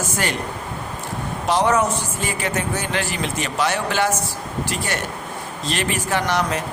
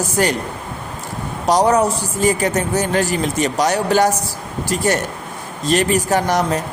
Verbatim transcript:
Cell. Power house इसलिए कहते हैं कि एनर्जी मिलती है। बायोब्लास्ट, ठीक है, ये भी इसका नाम है।